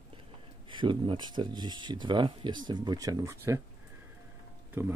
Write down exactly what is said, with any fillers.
siódma czterdzieści dwa. Jestem w Bocianówce. Tu mam